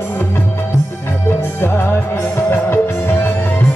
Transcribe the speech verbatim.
জানি না